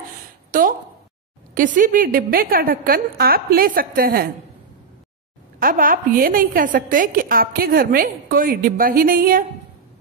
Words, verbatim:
तो किसी भी डिब्बे का ढक्कन आप ले सकते हैं। अब आप ये नहीं कह सकते कि आपके घर में कोई डिब्बा ही नहीं है।